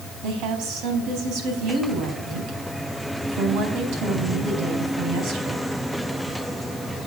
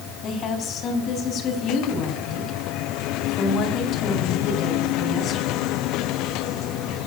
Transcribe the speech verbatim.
They have some business with you, I think, from what they told me the day before yesterday.